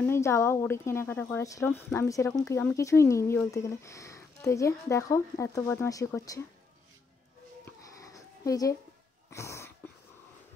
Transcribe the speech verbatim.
জন্যই যাওয়া, ওরই কেনাকাটা করা ছিল। আমি সেরকম আমি কিছুই নিইনি বলতে গেলে। তো এই যে দেখো এত বদমাশি করছে, এই যে